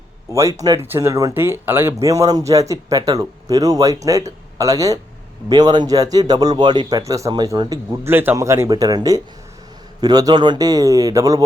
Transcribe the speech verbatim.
White నైట్కి చెందినటువంటి అలాగే భీమవరం జాతి పెట్టలు, పెరు వైట్ నైట్ అలాగే భీమవరం జాతి డబుల్ బాడీ పెట్టలకు సంబంధించినటువంటి గుడ్లు అయితే అమ్మకానికి పెట్టారండి. వీరి వద్ద ఉన్నటువంటి డబుల్